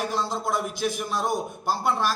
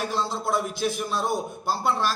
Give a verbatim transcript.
నాయకులందరూ కూడా విచ్చేసి ఉన్నారు. పంపన